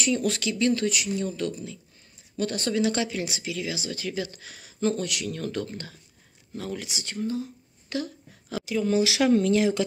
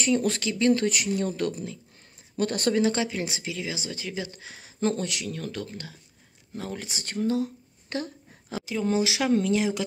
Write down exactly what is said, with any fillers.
Очень узкий бинт, очень неудобный. Вот особенно капельницы перевязывать, ребят, ну очень неудобно. На улице темно, да? А трем малышам меняю